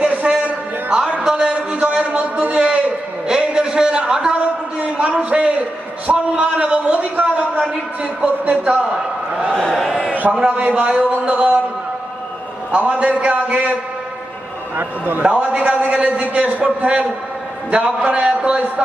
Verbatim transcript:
দেশের আট দলের বিজয়ের মধ্য দিয়ে এই দেশের আঠারো কোটি মানুষের সম্মান এবং অধিকার আমরা নিশ্চিত করতে চাই। সংগ্রামী ভাই ও বন্ধুগণ, আমাদেরকে আগে দাওয়াতি কাজে গেলে জিজ্ঞেস করতেন যে আপনারা এত